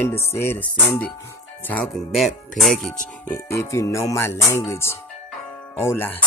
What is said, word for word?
And the said ascend it, talking back package. And if you know my language, hola.